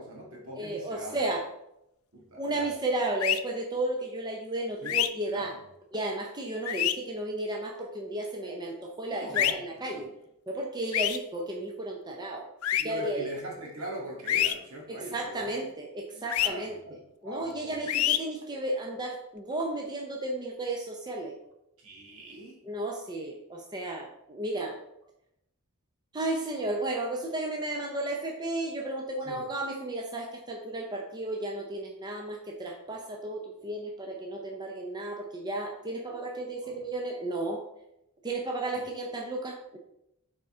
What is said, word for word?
¿no? Te pobre eh, o sea, una miserable, después de todo lo que yo le ayudé, no tuvo piedad. Y además que yo no le dije que no viniera más porque un día se me, me antojó y la dejé en la calle. Fue porque ella dijo que mi hijo era un tarado. Y que le dejaste claro porque era, ¿cierto? Exactamente, exactamente. No, y ella me dijo, ¿qué tenés que andar vos metiéndote en mis redes sociales? ¿Qué? No, sí, o sea, mira. Ay, señor, bueno, resulta que a mí me demandó la F P, yo pregunté con un abogado, me dijo, mira, sabes que a esta altura del partido ya no tienes nada más que traspasa todos tus bienes para que no te embarguen nada, porque ya, ¿tienes para pagar treinta y siete millones? No. ¿Tienes para pagar las quinientas lucas?